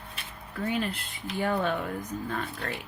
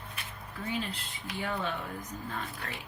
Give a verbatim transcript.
greenish yellow is not great.